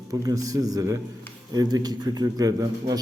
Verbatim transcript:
Bugün sizlere evdeki kötülüklerden